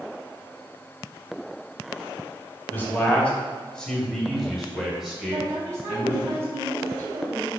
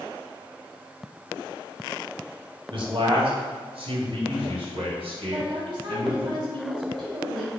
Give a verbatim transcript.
This last seemed the easiest way of escape, That understanding and with the... has been suitable.